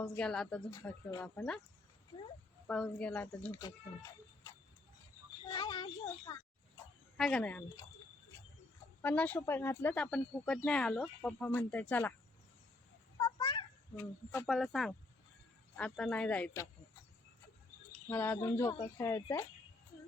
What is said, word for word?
पाऊस गेला आता झोका खेळू आपण ना. पाऊस गेला आता झोका खेळू हा का नाही. आम्ही पन्नास रुपये घातलं तर आपण फुकट नाही आलो. पप्पा म्हणताय चला. पप्पाला सांग आता नाही जायचं आपण. मला अजून झोका खेळायचं आहे.